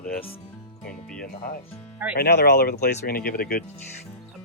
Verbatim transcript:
This is going to be in the hive. All right. Right now they're all over the place. We're going to give it a good